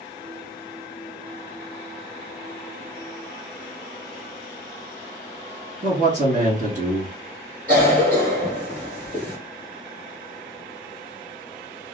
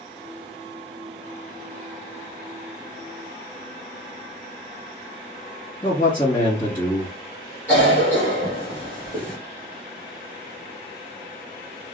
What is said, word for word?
So what's a man to do?